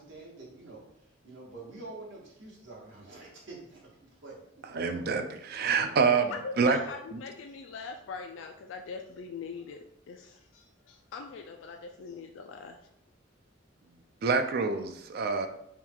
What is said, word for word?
understand that, you know, you know, but we all want no excuses out now. I am dead. Uh, black. You're making me laugh right now because I definitely need it. It's, I'm here though, but I definitely need to laugh. Black Rose, uh,